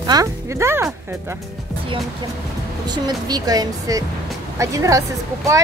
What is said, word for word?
А? Видала это? Съемки. В общем, мы двигаемся. Один раз искупались.